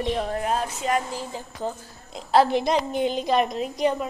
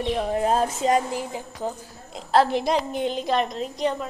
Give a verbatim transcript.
migliorarsi anni, ecco, a me da angeli carri che